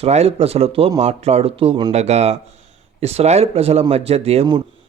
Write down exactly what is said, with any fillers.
ఇశ్రాయేలు ప్రజలతో మాట్లాడుతూ ఉండగా ఇశ్రాయేలు ప్రజల మధ్య దేవుడు